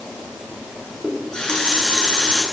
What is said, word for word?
(no speech)